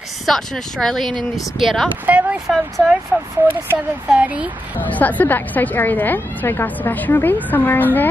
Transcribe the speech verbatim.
Such an Australian in this getup. Family photo from four to seven thirty. So that's the backstage area there. So Guy Sebastian will be somewhere in there.